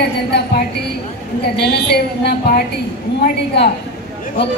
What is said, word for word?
Janata party ఇంకా Janasena party ఉమ్మడిగా